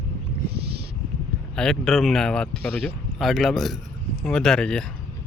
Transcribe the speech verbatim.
આ એક ડ્રમની વાત કરું છું, આગલા વધારે છે.